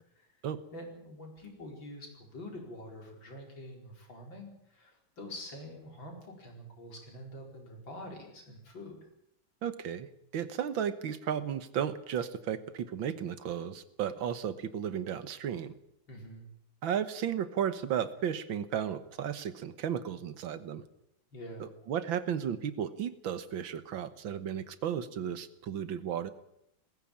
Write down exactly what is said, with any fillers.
Oh, And when people use polluted water for drinking or farming, those same harmful chemicals can end up in their bodies and food. okay. It sounds like these problems don't just affect the people making the clothes, but also people living downstream. hmm I've seen reports about fish being found with plastics and chemicals inside them. Uh, Yeah. What happens when people eat those fish or crops that have been exposed to this polluted water?